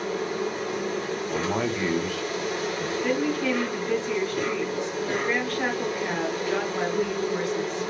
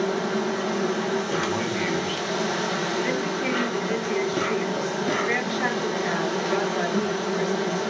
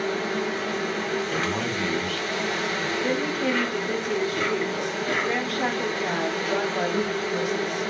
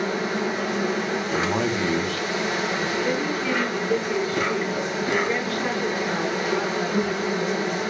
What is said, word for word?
They're my views. Indicating its age sheets, Ramshackle Cab, run by Lee Cruises.